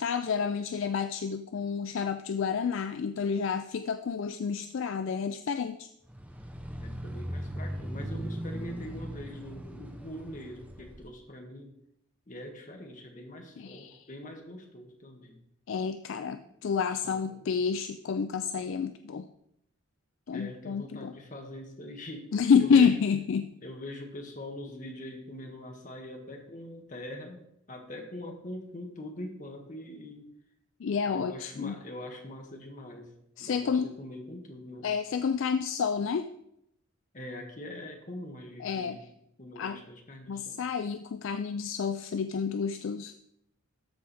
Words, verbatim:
tá? Geralmente ele é batido com xarope de guaraná, então ele já fica com gosto misturado, é diferente. É também mais fraco, mas eu experimentei uma vez o puro mesmo, que ele trouxe pra mim, e é diferente, é bem mais bom, bem mais gostoso também. É, cara, tu assa um peixe, come com açaí, é muito bom. Bom, É, tenho muito vontade de bom. fazer isso aí. Eu vejo, eu vejo o pessoal nos vídeos aí comendo açaí até com terra, até com, a- com, com tudo enquanto, e, E é e eu acho, ótimo. ma- eu acho massa demais. Você Você come, comer com tudo, né? é, você come carne de sol, né? É, aqui é comum a gente É, comer a- bastante carne de sol. açaí com carne de sol frita é muito gostoso.